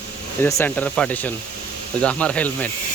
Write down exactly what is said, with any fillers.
এই যে সেন্টারের পার্টিশন, ওই যে আমার হেলমেট।